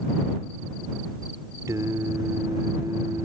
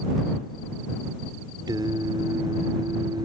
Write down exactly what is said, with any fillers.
Do